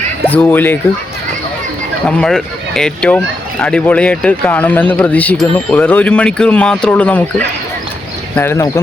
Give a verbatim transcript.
സൂവിലേക്ക് നമ്മൾ ഏറ്റവും അടിപൊളിയായിട്ട് കാണുമെന്ന് പ്രതീക്ഷിക്കുന്നു. വേറെ ഒരു മണിക്കൂർ മാത്രമേ ഉള്ളൂ നമുക്ക്. എന്നാലും നമുക്ക്